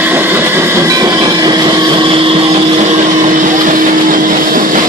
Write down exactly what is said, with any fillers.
(no speech)